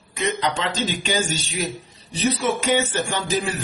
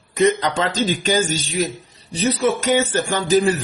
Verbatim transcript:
qu'à partir du quinze juillet jusqu'au quinze septembre deux mille vingt,